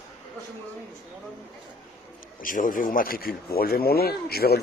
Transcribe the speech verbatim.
Je vais relever vos matricules. Vous relevez mon nom, je vais relever